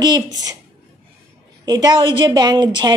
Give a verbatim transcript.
Gifts. এটা ওই যে ব্যাং